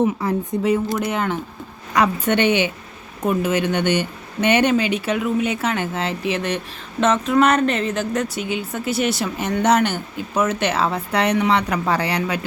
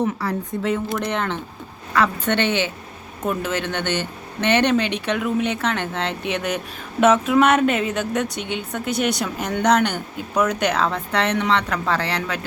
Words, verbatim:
അൻസിബയും കൂടെയാണ് അപ്സരയെ കൊണ്ടുവരുന്നത്. നേരെ മെഡിക്കൽ റൂമിലേക്കാണ് കയറ്റിയത്. ഡോക്ടർമാരുടെ വിദഗ്ധ ചികിത്സയ്ക്ക് ശേഷം എന്താണ് ഇപ്പോഴത്തെ അവസ്ഥ എന്ന് മാത്രം പറയാൻ പറ്റും.